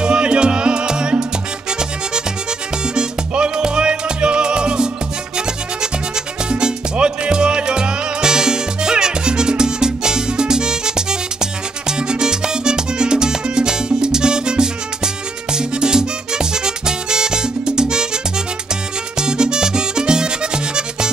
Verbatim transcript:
voy a llorar, por mujer no lloro, por ti voy a llorar.